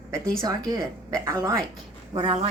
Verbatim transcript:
But these are good. But I like what I like.